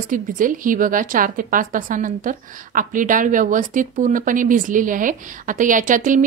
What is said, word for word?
व्यवस्थित भिजेल। ही बघा चार ते पाच तासानंतर आपली डाळ व्यवस्थित पूर्णपणे भिजलेली आहे। आता याच्यातील मी